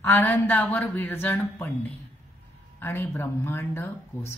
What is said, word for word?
आनंदावर विरजण पडणे आणि ब्रह्मांड कोसळणे।